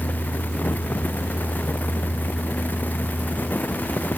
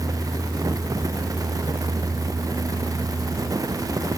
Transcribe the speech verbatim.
(no speech)